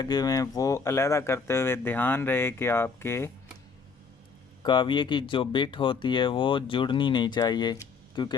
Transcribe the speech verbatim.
लगे हुए हैं वो अलहदा करते हुए ध्यान रहे कि आपके काविये की जो बिट होती है वो जुड़नी नहीं चाहिए, क्योंकि